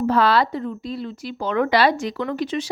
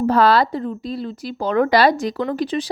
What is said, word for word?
ভাত, রুটি, লুচি, পরোটা যে কোনো কিছুর